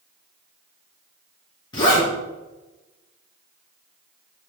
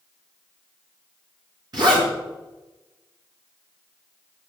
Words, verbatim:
(no speech)